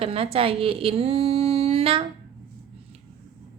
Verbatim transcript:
करना चाहिए। इन्ना